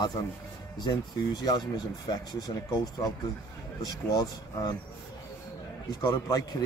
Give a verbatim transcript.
And his enthusiasm is infectious and it goes throughout the, the squad, and he's got a bright career.